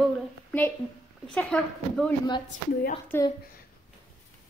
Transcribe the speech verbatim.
Bolen. Nee, ik zeg heel bodem, maar het is vloeiachtig.